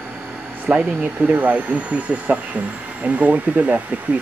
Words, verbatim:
Sliding it to the right increases suction, and going to the left decreases